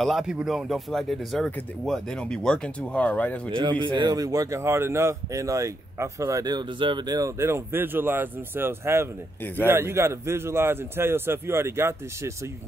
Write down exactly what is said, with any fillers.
A lot of people don't don't feel like they deserve it because they, what they don't be working too hard, right? That's what you be, be saying. They don't be working hard enough, and like I feel like they don't deserve it. They don't they don't visualize themselves having it. Exactly. You got you got to visualize and tell yourself you already got this shit, so you can